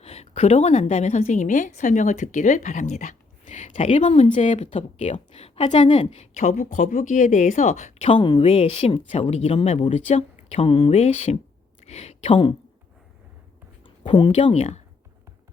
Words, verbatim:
그러고 난 다음에 선생님의 설명을 듣기를 바랍니다. 자, 일 번 문제부터 볼게요. 화자는 거북, 거북이에 대해서 경외심. 자, 우리 이런 말 모르죠? 경외심. 경. 공경이야.